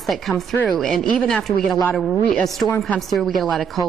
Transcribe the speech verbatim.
that come through, and even after we get a lot of re a storm comes through, we get a lot of cold